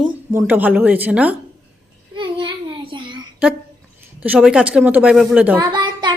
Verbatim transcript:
মনটা ভালো হয়েছে না? তো সবাইকে আজকের মতো বাই বাই বলে দাও।